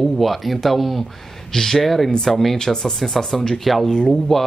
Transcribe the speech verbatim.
Lua, então gera inicialmente essa sensação de que a Lua